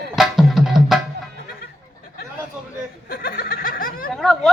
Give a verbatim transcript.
என்னடா சொல்றீங்க? எங்கடா